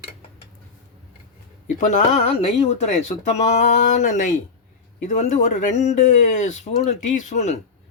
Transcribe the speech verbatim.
இப்போ நான் நெய் ஊற்றுறேன், சுத்தமான நெய். இது வந்து ஒரு ரெண்டு ஸ்பூனு டீஸ்பூனு